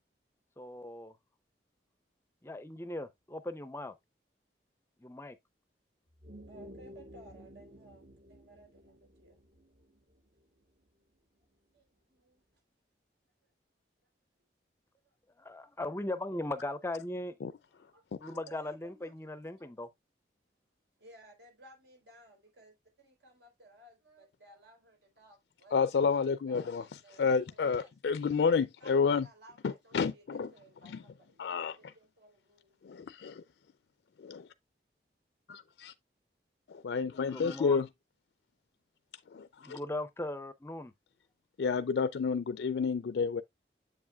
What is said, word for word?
So yeah, engineer, open your mouth. Your mic. Okay, Katara, then then Marata Namatia. Awinya bang ni magal ka ni magala leng pa ni na leng pinto. Yeah, they drop me down because the thing come after us, but they allow her to talk. Assalamu alaikum, ya jama. Uh, uh, good morning, everyone. Fine, fine, thank you. Good afternoon. Yeah, good afternoon, good evening, good day.